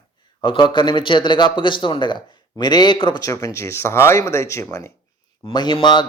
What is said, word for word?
ఒక్కొక్కరిని మీ చేతులుగా అప్పగిస్తూ ఉండగా మీరే కృప చూపించి సహాయం దయచేయమని, మహిమ